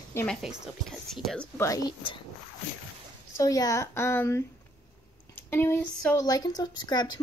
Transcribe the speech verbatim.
near my face though because he does bite. So yeah, um anyways, so like and subscribe to my